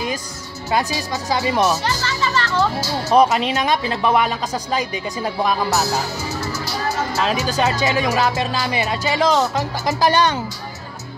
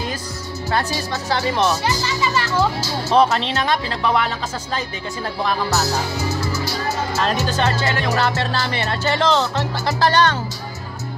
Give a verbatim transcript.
Francis, masasabi mo? Bata ba ako? Oo, kanina nga pinagbawalan ka sa slide eh kasi nagmukha kang bata. Ah, nandito si Archelo, yung rapper namin. Archelo, kanta, kanta lang.